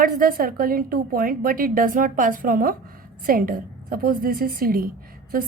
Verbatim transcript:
cuts the circle in two points but it does not pass from a center. Suppose this is C D. So